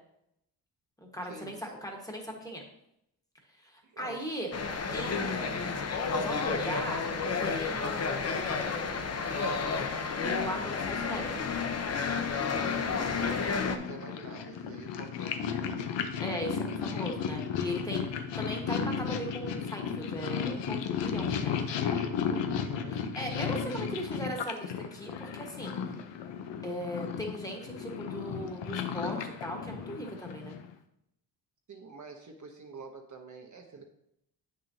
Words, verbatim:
Um cara que você nem sabe, um cara que você nem sabe quem é. Aí, nós vamos olhar. É, esse é muito famoso, né? E ele tem, também tá empatado ali com o Seinfeld, é um milhão, né? É, eu não sei como é que eles fizeram essa lista aqui, porque assim, é, tem gente tipo do, do esporte e tal, que é muito rica também, né? Sim, mas tipo, isso engloba também. É,